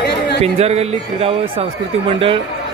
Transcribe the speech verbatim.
पिंजर गल्ली क्रीडा व सांस्कृतिक मंडळ